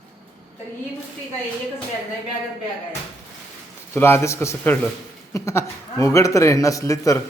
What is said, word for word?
तर ही नुसती काय एकच बॅग नाही, बॅगच बॅग आहे. तुला आधीच कसं कळलं? उघड तर आहे, नसली तर